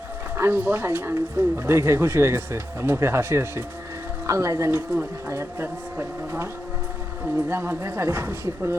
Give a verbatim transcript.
আমি বহাই আমি দেখে খুশি হয়ে গেছে মুখে হাসি হাসি আল্লাহ জানি তোমার হায়াত করে বাবা তুমি যে আমার বেচারে খুশি করলে